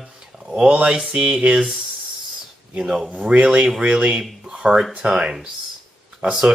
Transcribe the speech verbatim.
all I see is, you know, really, really hard times.